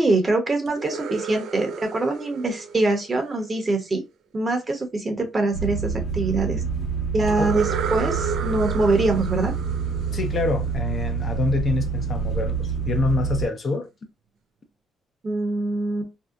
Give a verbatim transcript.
Sí, creo que es más que suficiente. De acuerdo a mi investigación, nos dice sí, más que suficiente para hacer esas actividades. Ya después nos moveríamos, ¿verdad? Sí, claro. Eh, ¿a dónde tienes pensado movernos? ¿Irnos más hacia el sur? Mm,